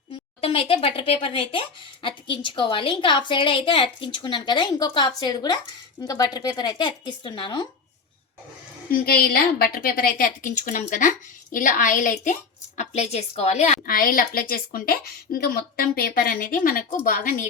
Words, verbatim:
మొత్తం అయితే బటర్ పేపర్ని అయితే అతికించుకోవాలి. ఇంకా హాఫ్ సైడ్ అయితే అతికించుకున్నాను కదా, ఇంకొక హాఫ్ సైడ్ కూడా ఇంకా బటర్ పేపర్ అయితే అతికిస్తున్నాను. ఇంకా ఇలా బటర్ పేపర్ అయితే అతికించుకున్నాం కదా, ఇలా ఆయిల్ అయితే అప్లై చేసుకోవాలి. ఆయిల్ అప్లై చేసుకుంటే ఇంకా మొత్తం పేపర్ అనేది మనకు బాగా నీట్